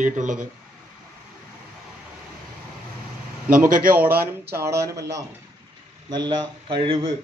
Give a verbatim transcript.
ിട്ടുള്ളത് നമുക്കൊക്കെ ഓടാനും ചാടാനുമെല്ലാം നല്ല കഴിവ്